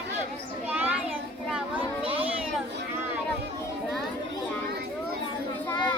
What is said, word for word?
त्या यंत्रावर